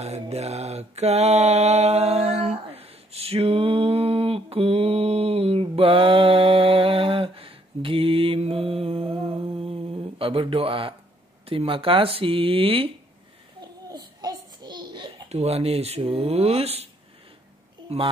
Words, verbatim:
adakan syukur bagimu. Berdoa. Terima kasih Tuhan Yesus.